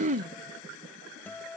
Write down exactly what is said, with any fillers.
(no speech)